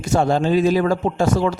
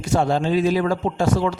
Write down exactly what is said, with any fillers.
സാധാരണ രീതിയിൽ ഇവിടെ പുട്ടസ് കൊടുത്ത്